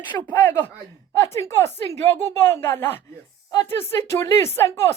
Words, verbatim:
hlupheko athi Nkosi ngiyokubonga la athi sijulise Nkosi